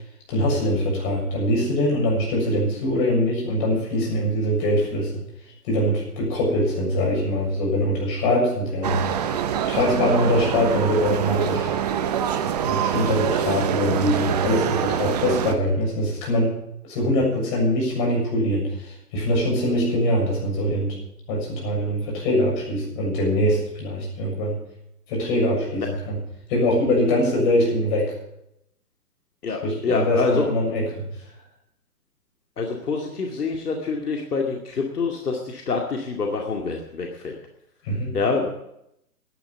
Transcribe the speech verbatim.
Dann hast du den Vertrag, dann liest du den und dann stimmst du dem zu oder eben nicht und dann fließen eben diese Geldflüsse, die damit gekoppelt sind, sage ich mal. So, wenn du unterschreibst und der Vertragspartner unterschreibt, dann wird automatisch der Vertrag festgehalten ist. Und das kann man zu hundert Prozent nicht manipulieren. Ich finde das schon ziemlich genial, dass man so eben heutzutage Verträge abschließt und demnächst vielleicht irgendwann Verträge abschließen kann. Eben auch über die ganze Welt hinweg. Ja, ich ja also, also positiv sehe ich natürlich bei den Kryptos, dass die staatliche Überwachung wegfällt. Mhm. Ja,